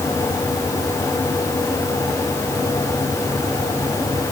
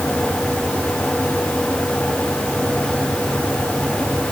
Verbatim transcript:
(no speech)